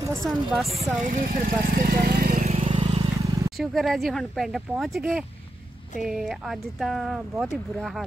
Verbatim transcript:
बस हम बस आऊगी फिर बस से जाएंगे। शुक्र है जी हम पिंड पहुँच गए। तो अज तो बहुत ही बुरा हाल